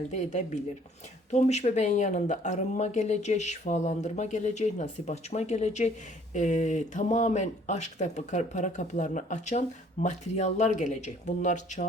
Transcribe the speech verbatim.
elde edebilir. Tombiş bebeğin yanında arınma gelecek, şifalandırma gelecek, nasip açma gelecek. Ee, tamamen aşk ve para kapılarını açan materyaller gelecek. Bunlar çağ